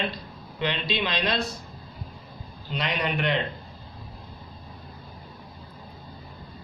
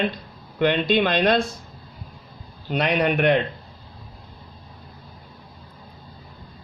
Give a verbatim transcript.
twenty minus nine hundred